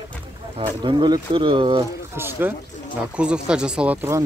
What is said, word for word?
Дөңгөлөктөр кышкы кузовка жасала турган